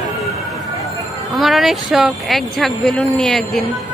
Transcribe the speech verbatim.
আমার অনেক শখ এক ঝাঁক বেলুন নিয়ে একদিন